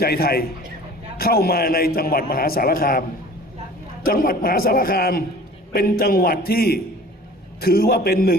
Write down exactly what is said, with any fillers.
ใจไทยเข้ามาในจังหวัดมหาสารคามจังหวัดมหาสารคามเป็นจังหวัดที่ถือว่าเป็นหนึ่ง